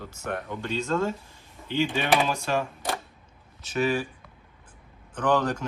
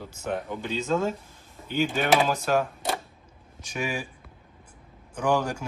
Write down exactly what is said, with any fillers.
Оце обрізали і дивимося, чи ролик не